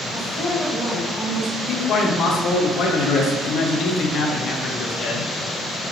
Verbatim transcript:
Quite impossible and quite dangerous. Imagine anything happening after he was dead.